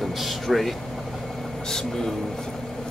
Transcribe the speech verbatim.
and straight, smooth.